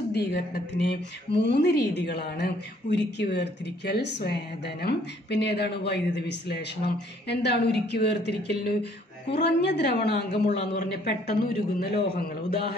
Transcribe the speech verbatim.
ശുദ്ധീകരണത്തിന് മൂന്ന് രീതികളാണ്: ഉരുക്കി വേർതിരിക്കൽ, സ്വേദനം, പിന്നെ ഏതാണ് വൈദ്യുത വിശ്ലേഷണം. എന്താണ് ഉരുക്കി വേർതിരിക്കലിന്? കുറഞ്ഞ ദ്രവണാങ്കമുള്ള എന്ന് പറഞ്ഞാൽ പെട്ടെന്ന് ഉരുകുന്ന ലോഹങ്ങൾ, ഉദാഹരണം